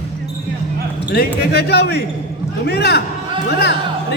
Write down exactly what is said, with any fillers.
Balik ke Joey. Tumira. Wala.